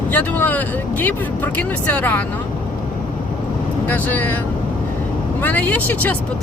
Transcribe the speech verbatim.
Я думала, Гейб прокинувся рано. Каже, в мене є ще час